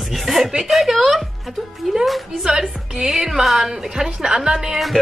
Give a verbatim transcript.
Bitte du? Hat du viele? Wie soll das gehen, Mann? Kann ich einen anderen nehmen? Ja.